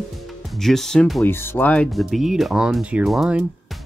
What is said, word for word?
Just simply slide the bead onto your line